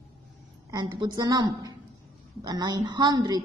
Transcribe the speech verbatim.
and put the number. nine hundred